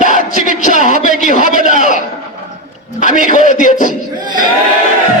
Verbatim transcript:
তার চিকিৎসা হবে কি হবে না আমি করে দিয়েছি।